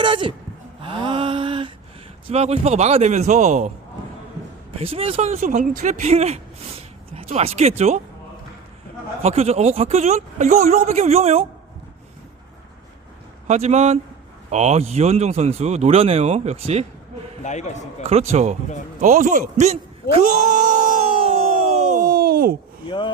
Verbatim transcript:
해야지. 아, 하지만 골키퍼가 막아내면서 배수민 선수 방금 트래핑을 좀 아쉽게 했죠. 곽효준, 어, 곽효준? 아, 이거, 이런 거 뺏기면 위험해요. 하지만, 어, 이현종 선수, 노련해요, 역시. 나이가 있으니까. 그렇죠. 노련합니다. 어, 좋아요. 민! 그